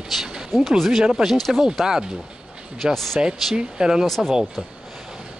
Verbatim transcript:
Inclusive já era pra gente ter voltado. Dia sete era a nossa volta.